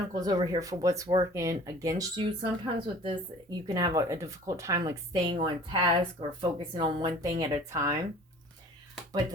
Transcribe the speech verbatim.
Pentacles over here for what's working against you. Sometimes with this, you can have a, a difficult time like staying on task or focusing on one thing at a time. But